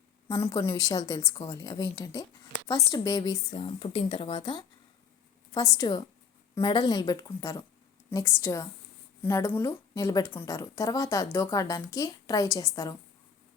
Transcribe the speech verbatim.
మనం కొన్ని విషయాలు తెలుసుకోవాలి. అవి ఏంటంటే, ఫస్ట్ బేబీస్ పుట్టిన తర్వాత ఫస్ట్ మెడలు నిలబెట్టుకుంటారు, నెక్స్ట్ నడుములు నిలబెట్టుకుంటారు, తర్వాత దోకాడడానికి ట్రై చేస్తారు.